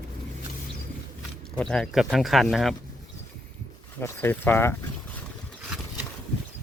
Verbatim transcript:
ก็ได้เกือบทั้งคันนะครับรถไฟฟ้า